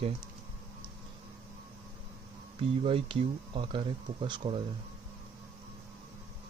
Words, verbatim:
P by Q আকারে প্রকাশ করা যায়।